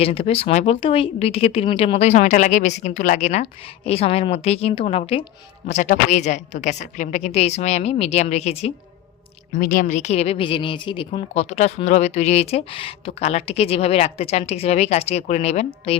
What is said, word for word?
নিতে হবে। সময় বলতে ওই দুই থেকে তিন মিনিটের মতোই সময়টা লাগে, বেশি কিন্তু লাগে না। এই সময়ের মধ্যেই কিন্তু মোটামুটি মোচাটা হয়ে যায়। তো গ্যাসের ফ্লেমটা কিন্তু এই সময় আমি মিডিয়াম রেখেছি, মিডিয়াম রেখে এভাবে ভেজে নিয়েছি। দেখুন কতটা সুন্দরভাবে তৈরি হয়েছে। তো কালারটিকে যেভাবে রাখতে চান ঠিক সেভাবেই কাজটিকে করে নেবেন। তো এই